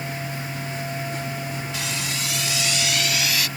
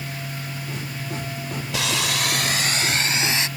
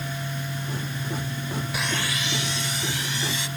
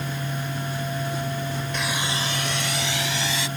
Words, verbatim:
(no speech)